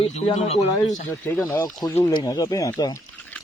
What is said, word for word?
别让过来，这个那个苦肉类那个别样子。